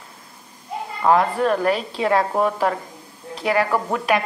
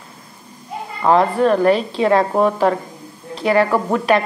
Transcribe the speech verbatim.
हजुरहरूलाई केराको तर केराको बुट्टा